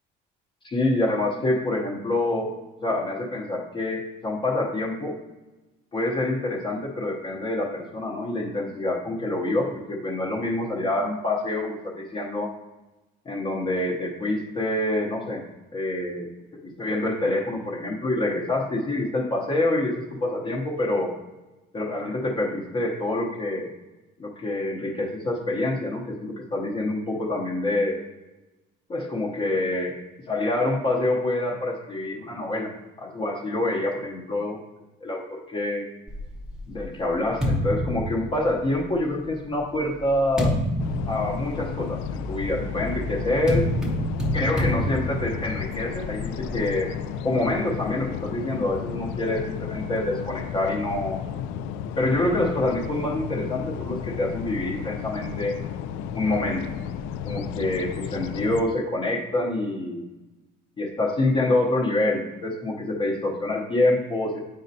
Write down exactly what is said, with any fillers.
Sí, y además que, por ejemplo, o sea, me hace pensar que, o sea, un pasatiempo puede ser interesante, pero depende de la persona, ¿no? Y la intensidad con que lo viva, porque pues no es lo mismo salir a dar un paseo, como estás diciendo, en donde te fuiste, no sé, eh, te fuiste viendo el teléfono, por ejemplo, y regresaste, y sí, viste el paseo y ese es tu pasatiempo, pero, pero realmente te perdiste de todo lo que, lo que enriquece esa experiencia, ¿no? Que es lo que estás diciendo un poco también de, pues como que salir a dar un paseo puede dar para escribir una novela, así, o así lo veía, por ejemplo, el autor que, del que hablaste. Entonces, como que un pasatiempo yo creo que es una puerta a muchas cosas en tu vida. Te puede enriquecer, creo que no siempre te enriquece. Hay gente que, o momentos también, lo que estás diciendo, a veces uno quiere simplemente desconectar y no. Pero yo creo que los pasatiempos más interesantes son los que te hacen vivir intensamente un momento. Como que tus sentidos se conectan y, y estás sintiendo a otro nivel. Entonces, como que se te distorsiona el tiempo, se